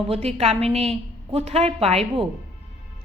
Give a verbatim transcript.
গুণবতী কামিনী কোথায় পাইব?